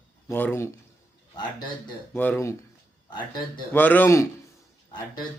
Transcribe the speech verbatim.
வரும் வரும் வரும்